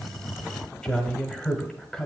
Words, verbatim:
Johnny and Herbert are coming.